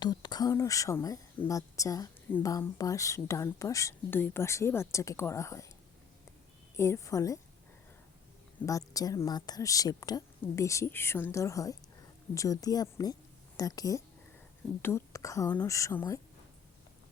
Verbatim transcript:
দুধ খাওয়ানোর সময় বাচ্চা বাম পাশ ডান পাশ দুই পাশেই বাচ্চাকে করা হয়। এর ফলে বাচ্চার মাথার শেপটা বেশি সুন্দর হয় যদি আপনি তাকে দুধ খাওয়ানোর সময়